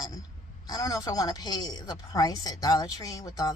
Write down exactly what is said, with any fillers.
I don't know if I want to pay the price at Dollar Tree with all